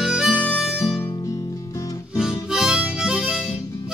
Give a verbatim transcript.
(no speech)